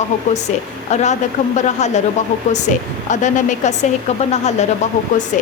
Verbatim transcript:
bahokose arada kambara halara bahokose adana me kase kabana halara bahokose